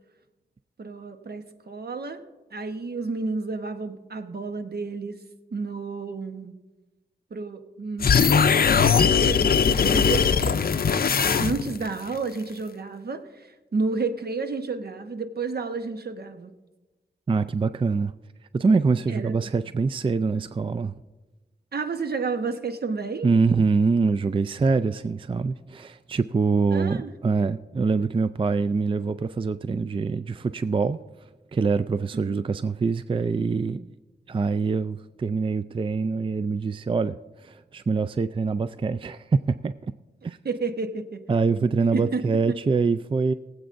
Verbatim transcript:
para a escola, aí os meninos levavam a bola deles no... Pro, no... Antes da aula a gente jogava, no recreio a gente jogava e depois da aula a gente jogava. Ah, que bacana. Eu também comecei a jogar Era... basquete bem cedo na escola. Ah, você jogava basquete também? Uhum, eu joguei sério, assim, sabe? Tipo, ah. é, eu lembro que meu pai me levou para fazer o treino de, de futebol, que ele era professor de educação física, e aí eu terminei o treino e ele me disse, olha, acho melhor você ir treinar basquete. Aí eu fui treinar basquete e aí foi